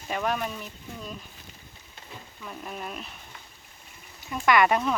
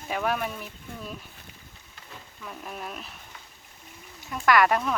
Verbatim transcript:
แต่ว่ามันมีมันอันนั้นทั้งป่าทั้งหัว